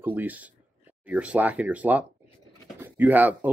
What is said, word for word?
police your slack and your slop. You have